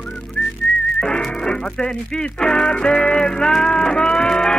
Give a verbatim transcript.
A se ni fischia dell'amore.